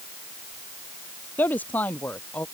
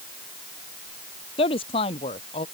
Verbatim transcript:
So does Kleinworth.